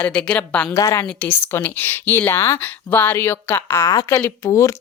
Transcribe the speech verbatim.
వారి దగ్గర బంగారాన్ని తీసుకొని ఇలా వారి యొక్క ఆకలి పూర్తి